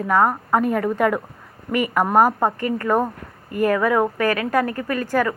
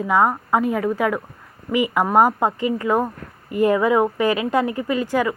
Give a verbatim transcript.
నా అని అడుగుతాడు. మీ అమ్మ పక్కింట్లో ఎవరో పేరెంటానికి పిలిచారు